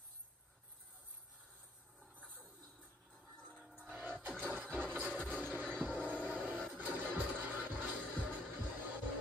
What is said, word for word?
(no speech)